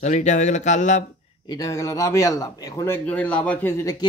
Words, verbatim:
তাহলে এটা হয়ে গেল কার লাভ? এটা হয়ে গেল রাবেয়ার লাভ। এখনো একজনের লাভ আছে, যেটা কে